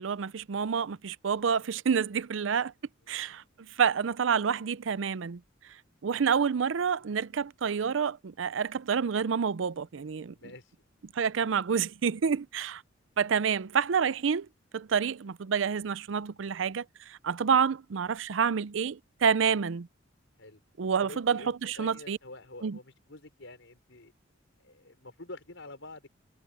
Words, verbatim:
اللي هو ما فيش ماما، ما فيش بابا، ما فيش الناس دي كلّها، فأنا طالعة لوحدي تمامًا، وإحنا أول مرّة نركب طيارة أ أركب طيارة من غير ماما وبابا، يعني ماشي. فجأة كده مع جوزي فتمام، فإحنا رايحين في الطريق المفروض بقى جهّزنا الشنط وكل حاجة، أنا طبعًا ما أعرفش هاعمل إيه تمامًا، حلو، طَب والمفروض بقى أنتِ أنتِ نحط الشنط ثواني فين بس هو هو إمم. هو مش جوزِك يعني أنتِ آآ المفروض واخدين على بعض